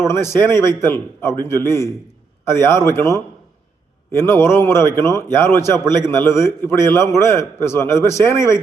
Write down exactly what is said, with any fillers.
உடனே சேனை வைத்தல் அப்படின்னு சொல்லி அது யார் வைக்கணும், என்ன உறவு முறை வைக்கணும், யார் வச்சா பிள்ளைக்கு நல்லது, இப்படியெல்லாம் கூட பேசுவாங்க. அது பேர் சேனை வைத்தல்.